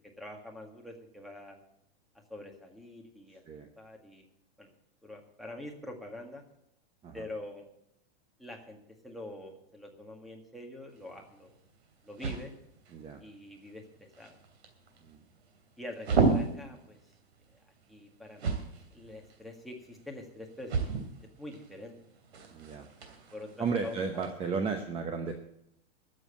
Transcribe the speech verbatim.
que trabaja más duro es el que va a sobresalir y a Sí. triunfar y, bueno, pro para mí es propaganda, Ajá. pero la gente se lo se lo toma muy en serio, lo ha lo lo vive Ya. y vive estresado. Mm. Y al regresar acá, pues, eh, aquí para mí el estrés sí existe el estrés, pero es es muy diferente. Ya. Por otra Hombre, forma eh, Barcelona es una grande